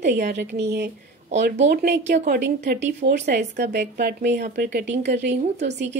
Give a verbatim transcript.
तैयार रखनी है। और बोट नेक के अकॉर्डिंग चौंतीस साइज का बैक पार्ट में यहाँ पर कटिंग कर रही हूँ। तो उसी के